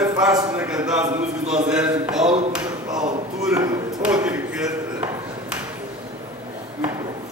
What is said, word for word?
É fácil, né, cantar as músicas do Osés de Paulo, a altura do tom que ele canta.